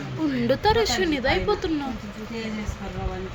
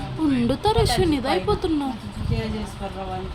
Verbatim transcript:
ఉండు తరశు ఇదైపోతున్నావు.